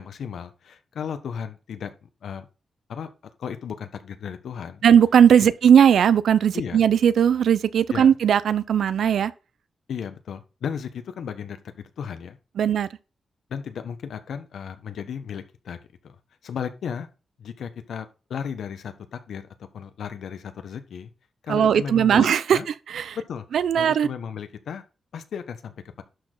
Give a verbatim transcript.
maksimal, kalau Tuhan tidak, eee, apa, kalau itu bukan takdir dari Tuhan, Dan bukan itu rezekinya ya, bukan iya. rezekinya di situ, rezeki itu Iya. kan tidak akan ke mana ya. Iya betul, dan rezeki itu kan bagian dari takdir Tuhan ya. Benar. Dan tidak mungkin akan, eee, menjadi milik kita gitu. Sebaliknya, jika kita lari dari satu takdir ataupun lari dari satu rezeki, kalau Kalau itu itu memang memang milik kita betul, kalau benar. itu memang milik kita, pasti akan sampai kepa